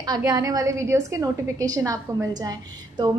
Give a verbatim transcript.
आगे आने वाले वीडियोस के नोटिफिकेशन आपको मिल जाएं। तो